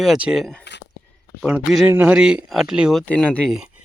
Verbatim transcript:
છે પણ ગ્રીનરી આટલી હોતી નથી.